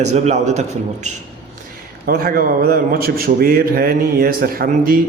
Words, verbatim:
اسباب لعودتك في الماتش. اول حاجه هو بدأ الماتش بشوبير، هاني، ياسر حمدي،